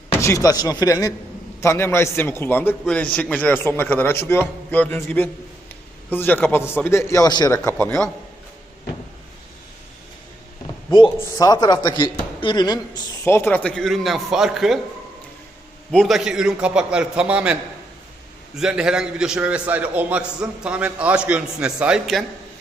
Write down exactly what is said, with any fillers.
Çift açılım frenli tandem ray sistemi kullandık. Böylece çekmeceler sonuna kadar açılıyor. Gördüğünüz gibi hızlıca kapatılsa bir de yavaşlayarak kapanıyor. Bu sağ taraftaki ürünün sol taraftaki üründen farkı, buradaki ürün kapakları tamamen üzerinde herhangi bir döşeme vesaire olmaksızın tamamen ağaç görüntüsüne sahipken